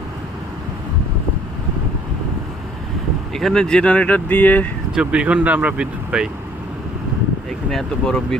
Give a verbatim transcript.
এখানে জেনারেটর দিয়ে চব্বিশ ঘন্টা আমরা বিদ্যুৎ পাই। এখানে এত বড় বিদ্যুৎ